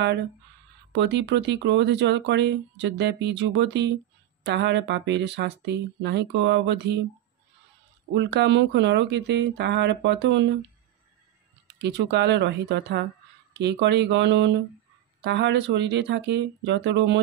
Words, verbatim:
আর পতি প্রতি ক্রোধ করে যদ্যপি যুবতী, তাহার পাপের শাস্তি নাহিক অবধি। উল্কামুখ নরকেতে তাহার পতন, কিছুকাল রহে তথা কে করে গণন। তাহার শরীরে থাকে যত রোম